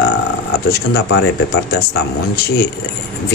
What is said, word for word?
atunci când apare pe partea asta muncii,